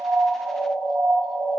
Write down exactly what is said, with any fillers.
(no speech)